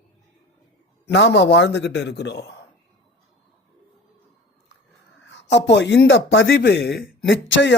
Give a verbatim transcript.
நாம் வாழ்ந்துக்கிட்டு இருக்கிறோம். அப்போ இந்த பதிவு நிச்சயம்